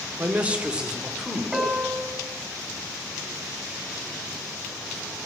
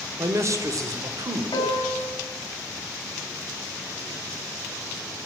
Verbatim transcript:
My mistress is Baku.